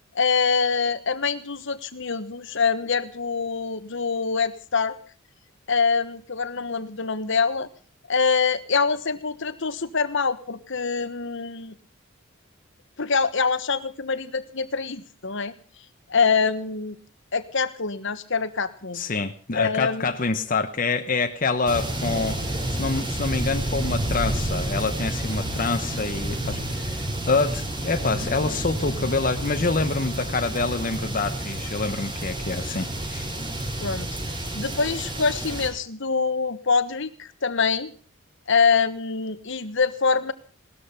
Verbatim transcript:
Uh, a mãe dos outros miúdos, a mulher do, do Ed Stark, um, que agora não me lembro do nome dela, uh, ela sempre o tratou super mal, porque, um, porque ela, ela achava que o marido a tinha traído, não é? Um, a Catelyn, acho que era a Catelyn. Sim, a um, Catelyn Stark é, é aquela com, se não, se não me engano, com uma trança. Ela tem assim uma trança e faz... Uh, é pá, ela soltou o cabelo, mas eu lembro-me da cara dela, lembro da atriz, eu lembro-me quem é que é, assim. Depois gosto imenso do Podrick também, um, e da forma